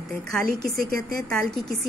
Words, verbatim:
खाली किसे कहते हैं? ताल की किसी